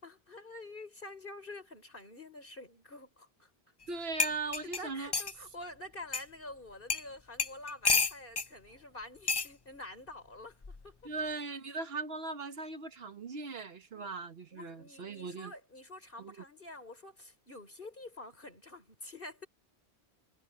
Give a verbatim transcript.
啊，因为香蕉是个很常见的水果。对呀、啊，我就想着，我那看来那个我的那个韩国辣白菜肯定是把你难倒了。对，你的韩国辣白菜又不常见，是吧？就是，所以我就你说你说常不常见？我说有些地方很常见。